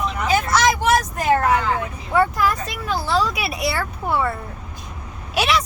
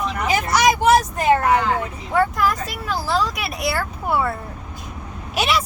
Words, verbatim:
If I was there, I would. We're passing the Logan Airport. It has